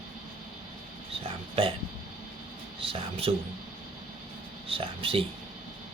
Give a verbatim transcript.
สามแปด สามศูนย์ สามสี่